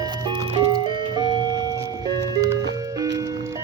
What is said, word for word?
(no speech)